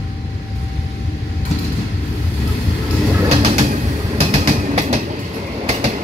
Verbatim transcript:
(no speech)